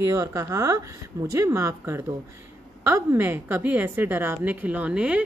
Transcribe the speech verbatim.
और कहा मुझे माफ कर दो, अब मैं कभी ऐसे डरावने खिलौने